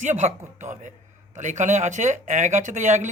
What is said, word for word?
দিয়ে ভাগ করতে হবে। তাহলে এখানে আছে এক আছে তাই এক